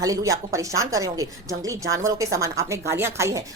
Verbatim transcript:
hallelujah, आपको परेशान कर रहे होंगे, जंगली जानवरों के समान आपने गालियां खाई है,